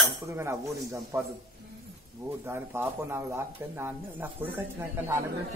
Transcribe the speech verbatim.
చంపుదు కానీ అవ్వని చంపదు ఓ దాని పాపం నాకు తాకుతుంది నాన్న నా కొడుకు వచ్చినాక నాన్న